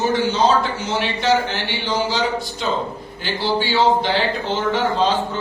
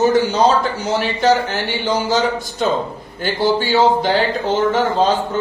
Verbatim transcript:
could not monitor any longer. Stop. A copy of that order was